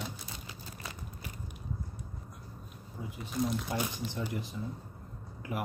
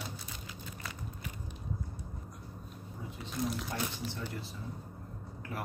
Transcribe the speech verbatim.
ఇప్పుడు వచ్చేసి మనం పైప్స్ ఇన్సర్ట్ చేస్తున్నాం.